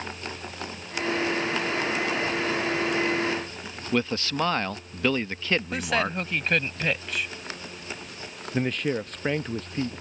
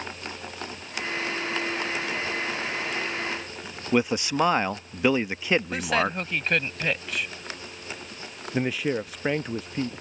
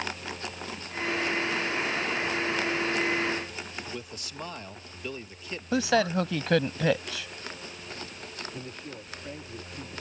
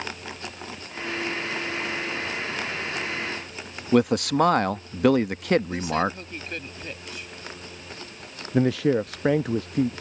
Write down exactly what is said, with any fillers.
With a smile, Billy the Kid remarked, "Who said Hooky couldn't pitch?" Then the sheriff sprang to his feet